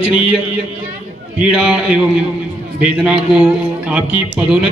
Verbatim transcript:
पीड़ा एवं वेदना को आपकी पदोन्नति